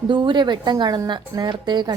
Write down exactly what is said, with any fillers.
ദൂരെ വെട്ടം കാണുന്ന നേരത്തെ